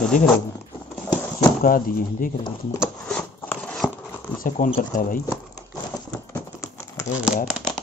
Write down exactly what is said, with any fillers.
तो देख रहे हो चिपका दिए हैं, देख रहे हो तुम। ऐसा कौन करता है भाई? अरे यार